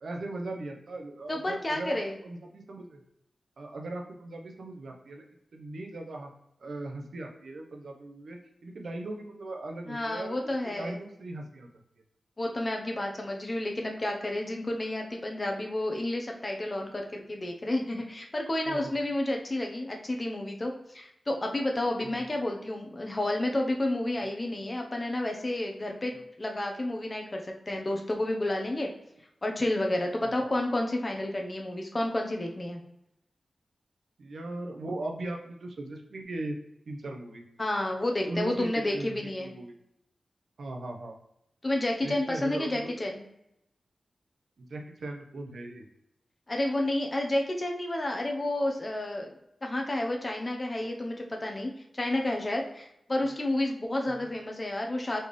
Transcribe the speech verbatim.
वैसे मज़ा नहीं आता तो पर मतलब क्या अगर आपको करें? पंजाबी समझ में अ, अगर आपको पंजाबी समझ में आती है ना, इतनी ज़्यादा ह अ, हँसी आती है ना पंजाबी मूवी में, इनके डायलॉग ही मतलब अलग होते हाँ, हैं, वो तो इनके है। डायलॉग से ही हँसी आ जाती है। वो तो मैं आपकी बात समझ रही हूँ, लेकिन अब क्या करें, जिनको नहीं आती पंजाबी वो इंग्लिश सबटाइटल ऑन कर करके देख रहे हैं। पर कोई ना, हाँ, उसमें हाँ। भी मुझे अच्छी लगी, अच्छी थी मूवी तो। तो अभी बताओ, अभी मैं हुँ। क्या बोलती हूँ, हॉल में तो अभी कोई मूवी आई भी नहीं है, अपन है ना वैसे घर पे अच्छा। लगा के मूवी नाइट कर सकते हैं, दोस्तों को भी बुला लेंगे और चिल वगैरह। तो बताओ हाँ। कौन कौन सी फाइनल करनी है मूवीज, कौन कौन सी देखनी है? यार वो अभी आपने जो सजेस्ट नहीं किए तीन चार मूवी, हाँ, वो देखते हैं, उनमें वो से ही तुमने देखते देखी हैं भी नहीं है। एक मूवी। हाँ, हाँ, हाँ। तुम्हें जैकी चैन देखते हैं पसंद है फिर, कि जैकी मतलब चैन? जैकी चैन कौन है ये? अरे वो नहीं, अरे जैकी चैन नहीं पता? अरे वो अ, कहाँ का है, वो चाइना का है, ये तो मुझे पता नहीं, चाइना का है शायद। पर उसकी मूवीज बहुत ज्यादा फेमस है यार, वो शाहरुख